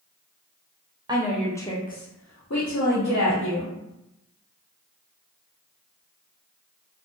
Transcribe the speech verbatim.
I know your tricks. Wait till I get at you.